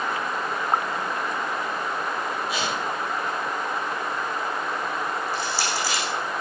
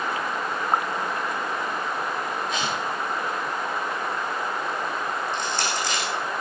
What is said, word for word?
(no speech)